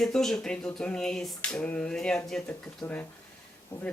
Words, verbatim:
Тоже придут. У меня есть ряд деток, которые